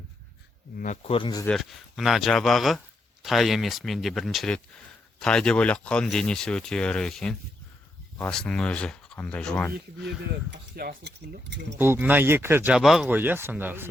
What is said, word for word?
Мына көріңіздер, мына жабағы тай емес, мен де бірінші рет тай деп ойлап қалдым, денесі өте ірі екен. Басының өзі қандай жуан. Бұл мына екі жабағы ғой, иә, сондағысы.